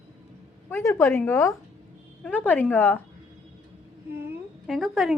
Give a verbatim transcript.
எங்கே போகிறீங்கோ எங்கே போகிறீங்க எங்கே போகிறீங்க